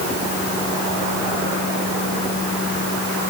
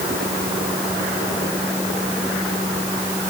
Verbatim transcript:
(no speech)